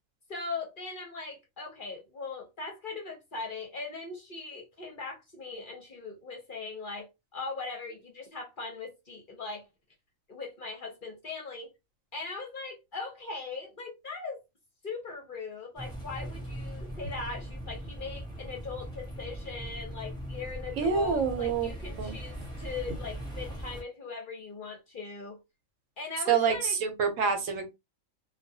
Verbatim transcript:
So then I'm like, okay, well, that's kind of upsetting. And then she came back to me and she was saying like, oh, whatever, you just have fun with Steve, like with my husband's family. And I was like, okay, like that is super rude. Like, why would you say that? She's like, you make an adult decision. Like, you're an adult. Ew. Like, you can choose to like spend time with whoever you want to. And I So was like like, super passive